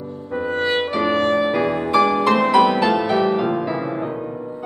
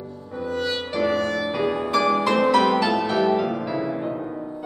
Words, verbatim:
(no speech)